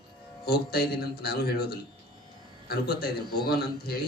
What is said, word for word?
ಹೋಗ್ತಾ ಇದ್ದೀನಿ ಅಂತ ನಾನು ಹೇಳೋದಿಲ್ಲ, ಅನ್ಕೋತಾ ಇದ್ದೀನಿ ಹೋಗೋಣ ಅಂತ ಹೇಳಿ